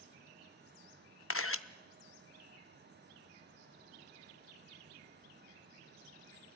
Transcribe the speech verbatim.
(no speech)